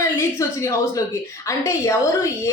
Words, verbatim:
Leaks వచ్చినాయి house లోకి. అంటే ఎవరు